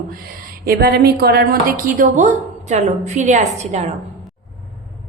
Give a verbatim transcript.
এবার আমি কড়ার মধ্যে কি দেবো চলো ফিরে আসছি, দাঁড়াও।